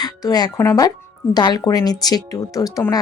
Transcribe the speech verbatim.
তো এখন আবার ডাল করে নিচ্ছি একটু। তো তোমরা